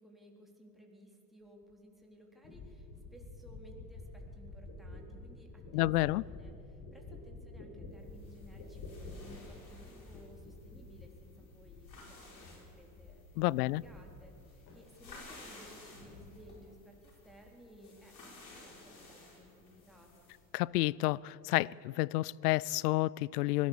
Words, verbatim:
come costi imprevisti o posizioni locali spesso mette aspetti importanti, quindi Davvero? attenzione, presta attenzione anche a termini generici come sviluppo sostenibile senza poi spiegazioni concrete Va bene. dettagliate. E se mancano invece consulenti o esperti esterni, eh, rischi anche di dare un'opinione limitata. Capito. Sai, vedo spesso titoli o